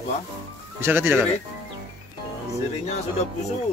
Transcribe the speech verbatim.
Bisa ke tidak, Kakak? Sirinya sudah busuk.